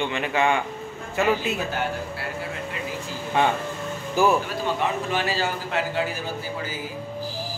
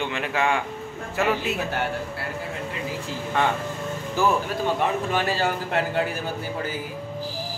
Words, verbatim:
तो मैंने कहा चलो ठीक है। पैन कार्ड नहीं चाहिए। हाँ तो तुम अकाउंट खुलवाने जाओगे पैन कार्ड की जरूरत नहीं पड़ेगी।